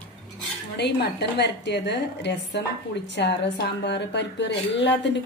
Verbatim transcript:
നമ്മുടെ ഈ മട്ടൻ വരട്ടിയത് രസം, പുളിച്ചാറ്, സാമ്പാർ, പരിപ്പ് കറി എല്ലാത്തിൻ്റെ